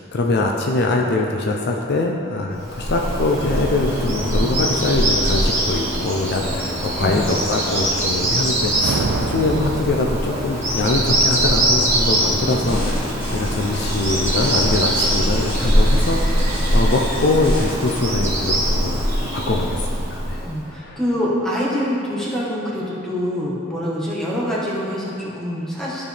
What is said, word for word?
그러면 아침에 아이들 도시락 쌀 때 아, 도시락도 그냥 애들 좀 넉넉하게 쌀리고 간식도 있고 또 과일도 싸고 이렇게 하는데 나중에 한두 개라도 조금 양이 적게 하더라도 한번 만들어서 제가 점심이나 아니면 아침이나 이렇게 한번 해서 어, 먹고 이렇게 스포츠를 바꿔보겠습니다. 그 아이들 도시락은 그래도 또 뭐라 그러죠? 여러 가지로 해서 조금 사